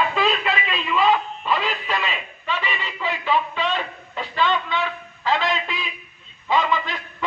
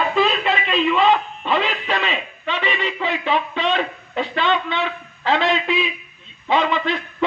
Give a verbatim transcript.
appeal करके युवा भविष्य में कभी भी कोई doctor, staff nurse, MLT, pharmacist